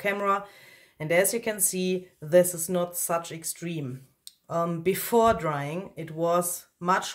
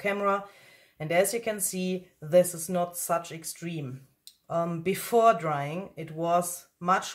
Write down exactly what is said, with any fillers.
camera. And as you can see, this is not such extreme. Um, before drying, it was much